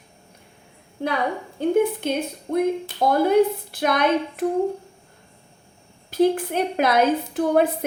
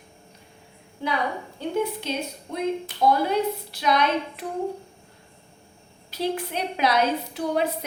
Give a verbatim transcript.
Now in this case we always try to fix a price to our